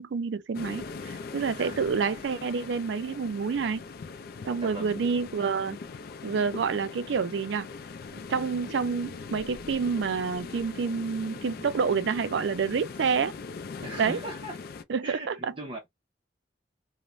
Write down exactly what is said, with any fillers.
không đi được xe máy, tức là sẽ tự lái xe đi lên mấy cái vùng núi này, xong rồi vừa đi vừa vừa gọi là cái kiểu gì nhỉ, trong trong mấy cái phim mà phim phim phim tốc độ người ta hay gọi là drift xe ấy. Đấy. Nói chung là